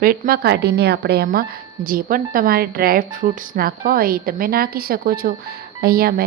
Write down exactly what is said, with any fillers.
પ્લેટમાં કાઢીને આપણે એમાં જે પણ તમારે ડ્રાય ફ્રૂટ્સ નાખવા હોય એ તમે નાખી શકો છો। અહીંયા મેં